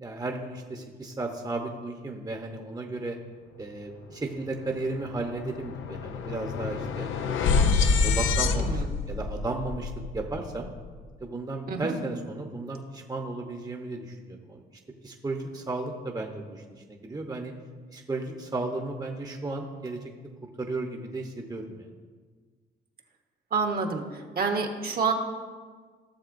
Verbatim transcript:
Ya, her gün, işte, sekiz saat sabit uyuyayım ve, hani, ona göre, eee, bir şekilde kariyerimi halledelim gibi, hani, biraz daha, işte, eee, odaklanmamışlık ya da adanmamışlık yaparsam, işte, bundan Hı birkaç hı. sene sonra bundan pişman olabileceğimi de düşünüyorum. O, işte, psikolojik sağlık da bence bu işin içine giriyor ve, hani, psikolojik sağlığımı bence şu an gelecekte kurtarıyor gibi de hissediyorum yani. Anladım. Yani, şu an